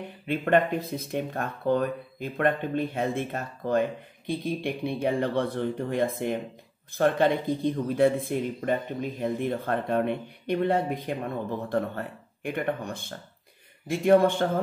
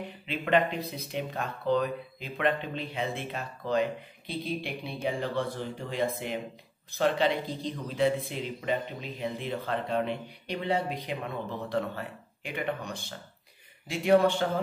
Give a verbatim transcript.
reproductive system কাক কয় ৰিপ্ৰডাক্টিভলি healthy কাক কয় কি কি টেকনিক ইয়াৰ লগত জড়িত হৈ আছে সৰকাৰে কি কি সুবিধা দিছে ৰিপ্ৰডাক্টিভলি হেলদি ৰখাৰ কাৰণে এইবিলাক বিষয়ে মানুহ অৱগত নহয় এইটো এটা সমস্যা দ্বিতীয় সমস্যা